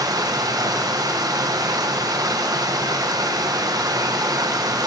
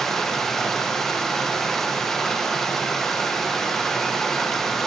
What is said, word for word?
(no speech)